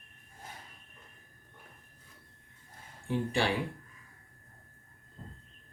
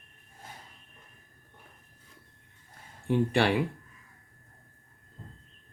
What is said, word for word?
in time